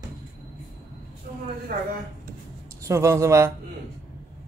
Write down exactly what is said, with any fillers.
顺丰的是哪个？顺丰是吗？嗯。